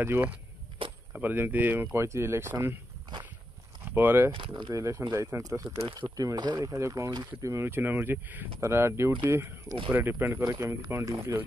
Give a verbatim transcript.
जमी कही इलेक्शन पर इलेक्शन जाते तो से छुट्टी मिलता है देखा जाए कौन छुट्टी मिलूँ ना मिलूँ तार ड्यूटी ऊपर डिपेंड करे केमी कौन ड्यूटी जाऊँ